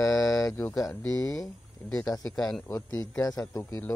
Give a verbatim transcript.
Uh, juga di dikasihkan O tiga satu kilo.